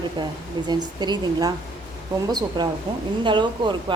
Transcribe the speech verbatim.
இருக்க டிசைன்ஸ் தெரியுதுங்களா? ரொம்ப சூப்பராக இருக்கும். இந்த அளவுக்கு ஒரு